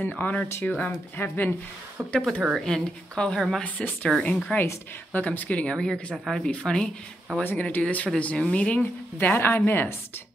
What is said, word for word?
An honor to um, have been hooked up with her and call her my sister in Christ. Look, I'm scooting over here because I thought it'd be funny. I wasn't going to do this for the Zoom meeting. That I missed.